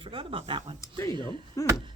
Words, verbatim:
Forgot about that one. There you go. Mm.